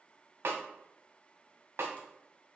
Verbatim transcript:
(no speech)